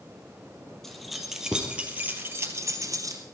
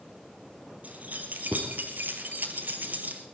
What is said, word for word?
(no speech)